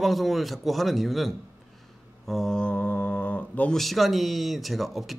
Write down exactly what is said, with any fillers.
방송을 자꾸 하는 이유는 어, 너무 시간이 제가 없기